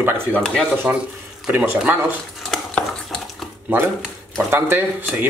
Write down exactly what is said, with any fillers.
parecido al boniato, son primos hermanos, ¿vale? Importante, seguir